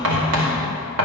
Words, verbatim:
(no speech)